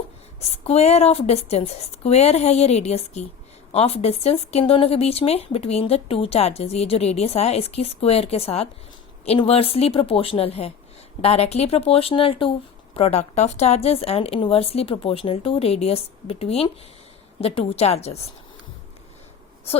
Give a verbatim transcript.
Square of distance, square है ये radius की, ऑफ डिस्टेंस किन दोनों के बीच में, बिटवीन द टू चार्जेस। ये जो रेडियस आया इसकी स्क्वायर के साथ इनवर्सली प्रोपोर्शनल है, directly proportional to product of charges and inversely proportional to radius between the two charges. So